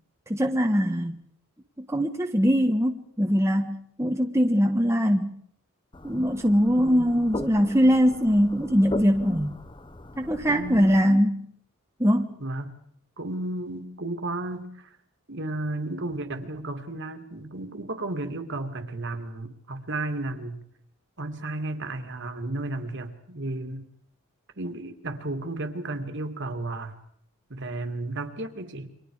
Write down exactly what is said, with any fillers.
Thực chất ra là không nhất thiết phải đi, đúng không? Bởi vì là công nghệ thông tin thì làm online. Bọn chú ví dụ làm freelance thì cũng có thể nhận việc ở các nước khác về làm, đúng không? Và cũng cũng có uh, những công việc đặc yêu cầu freelance, cũng cũng có công việc yêu cầu cần phải làm offline, làm on-site ngay tại uh, nơi làm việc. Thì cái đặc thù công việc cũng cần phải yêu cầu uh, về giao tiếp đấy chị.